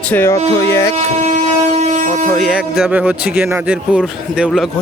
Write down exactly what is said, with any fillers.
হচ্ছে অথই এক অথই এক যাবে হচ্ছে গিয়ে নাজিরপুর দেউলা